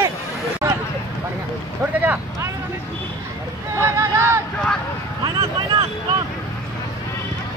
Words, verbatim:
छोड़ के जा माइनस माइनस